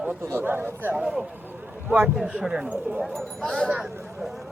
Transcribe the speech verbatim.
পঁয়ত্রিশশো টাকা।